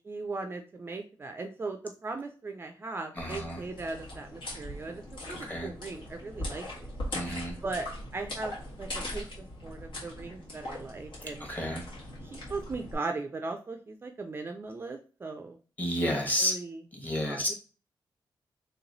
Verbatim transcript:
he wanted to make that. And so the promise ring I have is Uh-huh. made out of that material, and it's a pretty Okay. cool ring. I really like it. But I have like a Pinterest board of the rings that I like, and Okay. he calls me gaudy, but also he's like a minimalist, so he's not Yes. really gaudy. Yes.